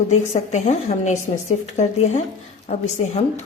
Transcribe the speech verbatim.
तो देख सकते हैं हमने इसमें शिफ्ट कर दिया है। अब इसे हम